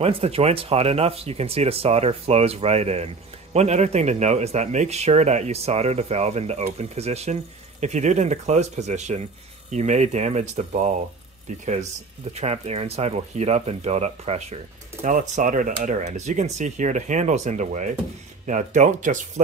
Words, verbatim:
Once the joint's hot enough, you can see the solder flows right in. One other thing to note is that make sure that you solder the valve in the open position. If you do it in the closed position, you may damage the ball because the trapped air inside will heat up and build up pressure. Now let's solder the other end. As you can see here, the handle's in the way. Now don't just flip